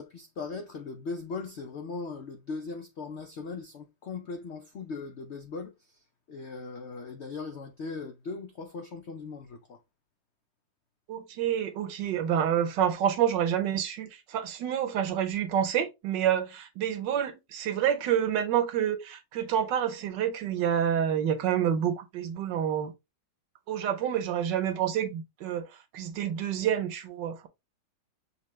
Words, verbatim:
puisse paraître, le baseball, c'est vraiment le deuxième sport national. Ils sont complètement fous de, de baseball. Et, euh, et d'ailleurs, ils ont été deux ou trois fois champions du monde, je crois. Ok, ok. Ben, enfin, franchement, j'aurais jamais su. Enfin, sumo, enfin, j'aurais dû y penser. Mais euh, baseball, c'est vrai que maintenant que que t'en parles, c'est vrai qu'il y a il y a quand même beaucoup de baseball en au Japon, mais j'aurais jamais pensé que, euh, que c'était le deuxième, tu vois. Enfin,